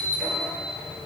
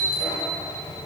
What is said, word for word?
(no speech)